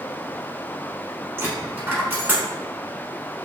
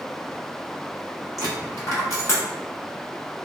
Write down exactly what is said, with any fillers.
(no speech)